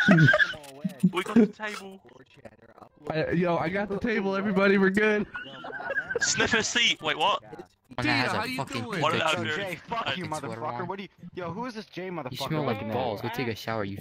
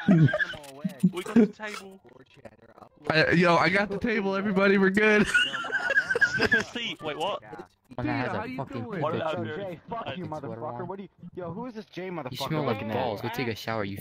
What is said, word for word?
We got the table. I, yo, I got the table. Everybody, we're good. Sniff his seat. Wait, what? Dude, how you doing? What Jay, fuck you, motherfucker. What do you? Yo, who is this Jay motherfucker? You smell like balls. Go take a shower, you.